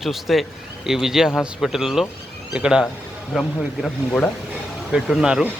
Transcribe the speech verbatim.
చూస్తే ఈ విజయ హాస్పిటల్లో ఇక్కడ బ్రహ్మ విగ్రహం కూడా పెట్టున్నారు.